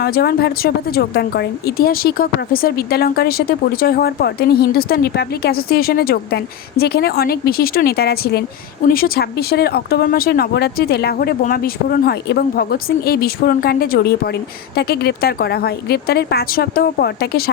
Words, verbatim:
নওজওয়ান ভারত সভাতে যোগদান করেন। ইতিহাস শিক্ষক প্রফেসর বিদ্যালঙ্কারের সাথে পরিচয় হওয়ার পর তিনি হিন্দুস্তান রিপাবলিক অ্যাসোসিয়েশনে যোগ দেন, যেখানে অনেক বিশিষ্ট নেতারা ছিলেন। উনিশশো ছাব্বিশ সালের অক্টোবর মাসের নবরাত্রিতে লাহোরে বোমা বিস্ফোরণ হয় এবং ভগৎ সিং এই বিস্ফোরণ কাণ্ডে জড়িয়ে পড়েন। তাকে গ্রেপ্তার করা হয়। গ্রেপ্তারের পাঁচ সপ্তাহ পর তাকে